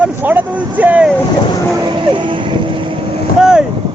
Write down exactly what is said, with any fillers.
Photo তুলছে।